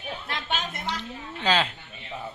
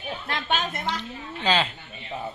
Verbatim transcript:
น้ำเปล่าใช่ปะ